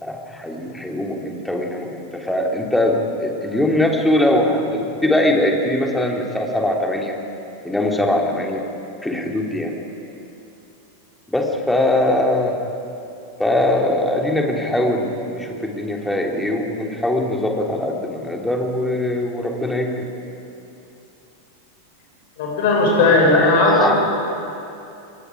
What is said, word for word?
هيقوموا امتى ويناموا امتى. فانت اليوم نفسه لو هتبتدي بقى يبقى يبتدي مثلا الساعه سبعة تمانية، يناموا سبعة تمانية في الحدود دي يعني. بس ف فادينا بنحاول نشوف الدنيا فيها ايه، وبنحاول نظبط على قد ما نقدر، و- وربنا يكرم. ربنا المستعان. يعني انا عايز